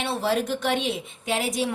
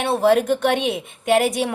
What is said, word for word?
નો વર્ગ કરીએ ત્યારે જે